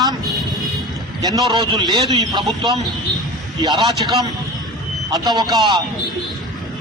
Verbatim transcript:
ఎన్నో రోజులు లేదు ఈ ప్రభుత్వం, ఈ అరాచకం అంతా ఒక